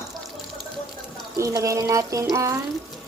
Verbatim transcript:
Ilagay na natin ang